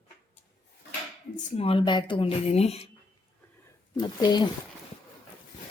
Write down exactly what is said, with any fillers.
Small bag ತೊಗೊಂಡಿದ್ದೀನಿ. ಮತ್ತು